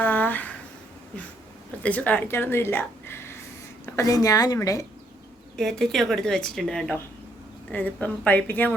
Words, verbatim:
പ്രത്യേകിച്ച് കാണിക്കാനൊന്നുമില്ല. അപ്പം അത് ഞാനിവിടെ ഏത്തയ്ക്കൊക്കെ എടുത്ത് വെച്ചിട്ടുണ്ട് കേട്ടോ. ഇതിപ്പം പഴുപ്പിക്കാൻ